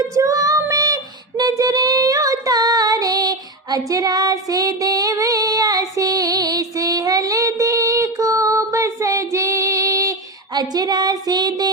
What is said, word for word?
झूमे नजरें उतारे, अजरा से देवे आशीष हल्दी खूब सजे, अजरा से